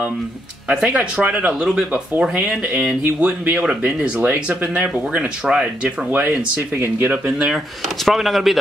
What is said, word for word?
Um, I think I tried it a little bit beforehand, and he wouldn't be able to bend his legs up in there, but we're going to try a different way and see if he can get up in there. It's probably not going to be the